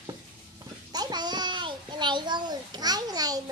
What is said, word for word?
Cái này con thấy cái này